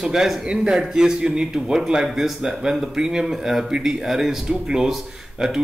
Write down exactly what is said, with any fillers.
So guys, in that case you need to work like this, that when the premium uh, P D array is too close uh, to